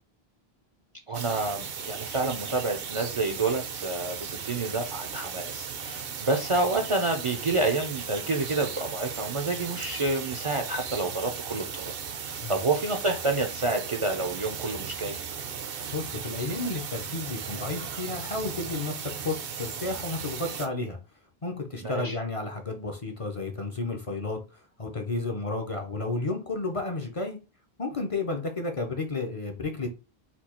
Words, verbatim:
وأنا يعني فعلًا متابعة ناس زي دُولة بتدّيني دفعة حماس، بس أوقات أنا بييجي لي أيام تركيزي كده بيبقى ضعيف أو مزاجي مش مساعد حتى لو جرّبت كل الطرق. طب هو في نصايح تانية تساعد كده لو اليوم كله مش جاي؟ بُص، في الأيام اللي التركيز بيكون ضعيف فيها حاول تدّي لنفسك فرصة ترتاح وما تضغطش عليها، ممكن تشتغل ماشي. يعني على حاجات بسيطة زي تنظيم الفايلات أو تجهيز المراجع، ولو اليوم كله بقى مش جاي ممكن تقبل ده كده كبريك ل بريك